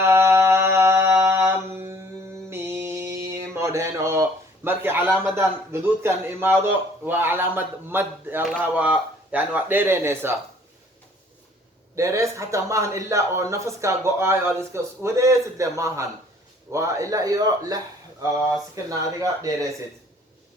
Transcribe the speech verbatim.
miim oo dhehen oo markii calaamadan gaduudkan imaado waa calaamad mad allah waa yani waa dheereynaysaa dheereys xataa maahan ilaa oo nafaska go-aayo oo iska wadaysid le maahan waa ilaa iyo lix second adiga dheereysid